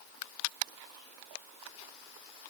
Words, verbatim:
(no speech)